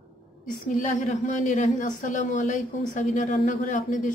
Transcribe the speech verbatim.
বিসমিল্লাহির রহমানির রহিম। আসসালামু আলাইকুম। সাবিনা রান্নাঘরে আপনাদের